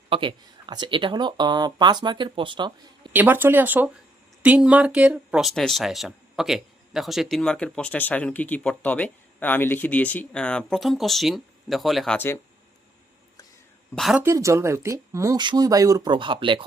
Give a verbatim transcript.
ওকে, আচ্ছা এটা হলো পাঁচ মার্কের প্রশ্ন। এবার চলে আসো তিন মার্কের প্রশ্নের সাজেশন। ওকে, দেখো সেই তিন মার্কের প্রশ্নের সাজেশন কী কী পড়তে হবে আমি লিখে দিয়েছি। প্রথম কোশ্চিন দেখো লেখা আছে, ভারতের জলবায়ুতে মৌসুমী বায়ুর প্রভাব লেখো।